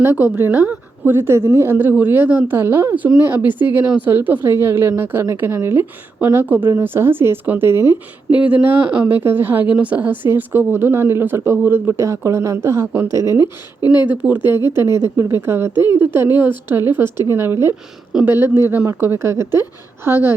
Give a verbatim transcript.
ಸಣ್ಣ ಕೊಬ್ಬರಿನ ಹುರಿತಾ ಇದ್ದೀನಿ. ಅಂದರೆ ಹುರಿಯೋದು ಅಂತ ಅಲ್ಲ, ಸುಮ್ಮನೆ ಆ ಬಿಸಿಗೆ ಒಂದು ಸ್ವಲ್ಪ ಫ್ರೈ ಆಗಲಿ ಅನ್ನೋ ಕಾರಣಕ್ಕೆ ನಾನಿಲ್ಲಿ ಒಣ ಕೊಬ್ಬರಿನೂ ಸಹ ಸೇರಿಸ್ಕೊತಾ ಇದ್ದೀನಿ. ನೀವು ಇದನ್ನು ಬೇಕಾದರೆ ಹಾಗೇನೂ ಸಹ ಸೇರಿಸ್ಕೋಬೋದು. ನಾನಿಲ್ಲೊಂದು ಸ್ವಲ್ಪ ಹುರಿದ್ಬಿಟ್ಟು ಹಾಕ್ಕೊಳ್ಳೋಣ ಅಂತ ಹಾಕ್ಕೊತಾ ಇದ್ದೀನಿ. ಇನ್ನು ಇದು ಪೂರ್ತಿಯಾಗಿ ತಣಿಯೋದಕ್ಕೆ ಬಿಡಬೇಕಾಗತ್ತೆ. ಇದು ತಣಿಯೋ ಅಷ್ಟರಲ್ಲಿ ಫಸ್ಟಿಗೆ ನಾವಿಲ್ಲಿ ಬೆಲ್ಲದ ನೀರನ್ನ ಮಾಡ್ಕೋಬೇಕಾಗತ್ತೆ. ಹಾಗಾಗಿ